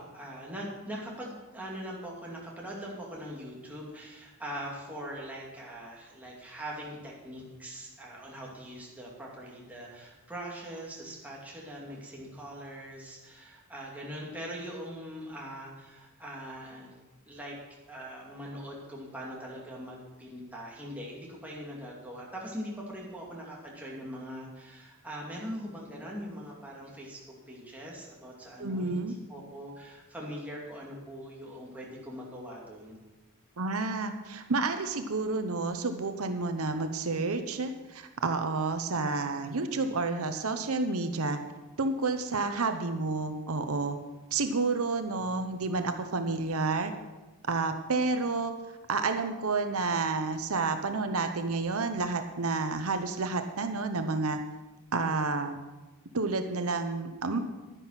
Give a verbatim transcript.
Ah, nag nakapag-ano lang po ako, nakapanood lang po ako ng YouTube, ah, for like, ah, like having techniques, ah, on how to use the properly the brushes, the spatula, mixing colors, ah, gano'n. Pero yung, ah, ah, like, ah, manood kung paano talaga magpinta, hindi, hindi ko pa yun nagagawa. Tapos hindi pa pa rin po ako nakaka-join ng mga, ah, meron ho bang gano'n, yung mga parang Facebook pages about sa ano, hindi Mhm. po ako familiar kung ano po yung puwede kong magawa dun. Ah, maaari siguro 'no, subukan mo na mag-search, oo, sa YouTube or sa social media tungkol sa hobby mo, oo. Siguro 'no, hindi man ako familiar, ah, pero, ah, alam ko na sa panahon natin ngayon lahat na halos lahat na 'no, ng mga, ah, tulad na lang, um